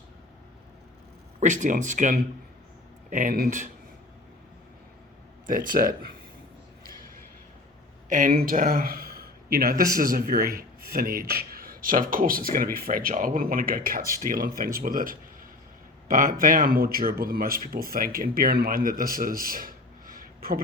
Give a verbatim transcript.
resting on the skin, and that's it. And uh, you know, this is a very thin edge, so of course it's going to be fragile. I wouldn't want to go cut steel and things with it, but they are more durable than most people think. And bear in mind that this is